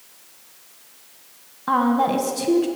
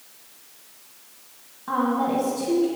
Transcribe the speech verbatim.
Uh, that is two